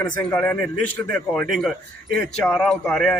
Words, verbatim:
ਸਿੰਘ ਵਾਲਿਆਂ ਨੇ ਲਿਸਟ ਦੇ ਅਕੋਰਡਿੰਗ ਇਹ ਚਾਰਾ ਉਤਾਰਿਆ।